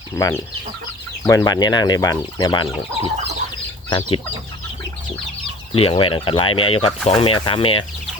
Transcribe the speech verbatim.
บ้านเมืองบ้านเนี่ยนั่งในบ้านในบ้านที่ตามจิตเลี้ยงไว้ตั้งแต่หลายแม่อยู่กับสองแม่สามแม่